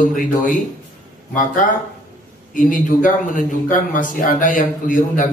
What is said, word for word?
meridhoi, maka ini juga menunjukkan masih ada yang keliru dan